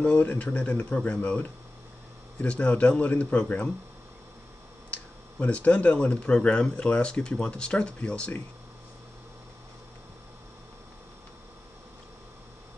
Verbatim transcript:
mode and turn it into program mode. It is now downloading the program. When it's done downloading the program, it'll ask you if you want to start the P L C.